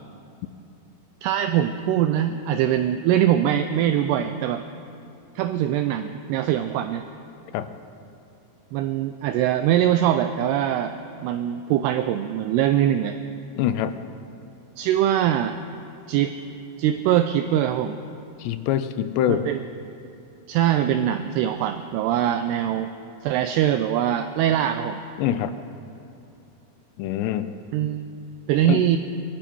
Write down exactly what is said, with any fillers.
ถ้าให้ผมพูดนะอาจจะเป็นเรื่องที่ผมไม่ไม่ดูบ่อยแต่แบบถ้าพูดถึงเรื่องหนังแนวสยองขวัญเนี่ยครับมันอาจจะไม่เรียกว่าชอบแหละแต่ว่ามันผูกพันกับผมเหมือนเรื่องนี้หนึ่งเลยอืมครับชื่อว่าจิปจิปเปอร์คีเปอร์ครับผมจิปเปอร์คีเปอร์เป็นใช่มันเป็นหนังสยองขวัญแบบว่าแนวสแลชเชอร์แบบว่าไล่ล่าครับผมอืมครับอืมเป็นเรื่องที่